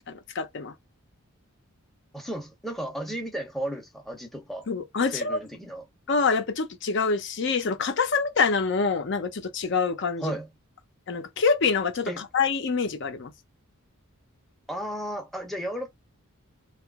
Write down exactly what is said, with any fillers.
あの使ってます。あ、そうなんですか。なんか味みたいに変わるんですか？味とか成分的な。あ、やっぱちょっと違うし、その硬さみたいなのもなんかちょっと違う感じ。はい、なんかキユーピーの方がちょっと硬いイメージがあります。ああ、じゃあ柔ら